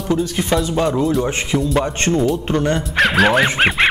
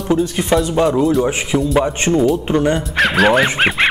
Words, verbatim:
por isso que faz o barulho. Eu acho que um bate no outro, né? Lógico.